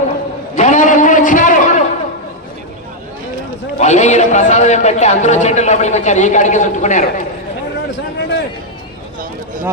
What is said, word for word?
జనాలు వచ్చినారు, వాళ్ళే ఈయన ప్రసాదం పెట్టి అందరూ చెట్టు లోపలికి వచ్చారు, ఈ కాడికి చుట్టుకున్నారు.